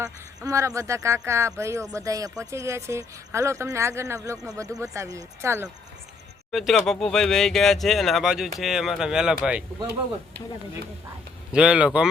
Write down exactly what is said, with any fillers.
અમારા બધા કાકા ભાઈઓ બધા અહીંયા પહોંચી ગયા છે। હાલો તમને આગળના બ્લોગમાં બધું બતાવીએ, ચાલો। મિત્રો પપ્પુભાઈ વહી ગયા છે અને આ બાજુ છે અમારા મેલાભાઈ, જોઈ લો।